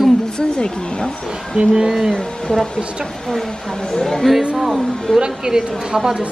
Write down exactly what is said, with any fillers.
이건 무슨 색이에요? 얘는 보랏빛이죠? 어, 가는 거예요. 그래서 음. 노란기를 좀 잡아줄 수